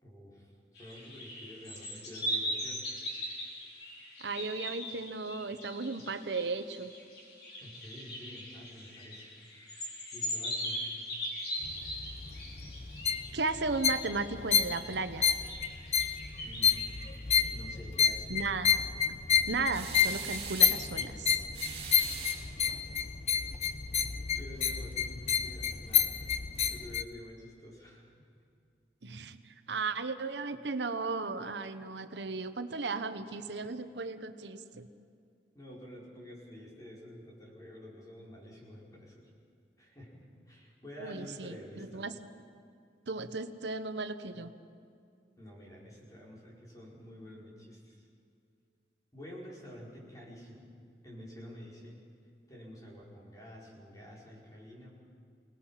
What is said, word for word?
Ay, obviamente no, estamos en empate de hecho. Ok, sí, empate me parece. Listo, vas tú. ¿Qué hace un matemático en la playa? Mm, no sé qué hace. Nada, nada, solo calcula las olas. Pero es demasiado complicada. Nada, eso hubiera sido muy chistoso. Ay, obviamente no. Ay, no, atrevido. ¿Cuánto le das a mi chiste? Ya me estoy poniendo triste. No, pero no te pongas triste, eso se trata del juego, los dos somos malísimos en parecer. Voy a darle Uy, otra sí, vez, pero tú, ¿listo? más, tú, tú, tú eres más malo que yo. No, mira, este te va a demostrar que son muy buenos mis chistes. Voy a un restaurante carísimo. El mesero me dice, tenemos agua con gas, sin gas, alcalina.